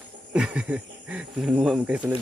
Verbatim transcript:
Nemu ang kasunod.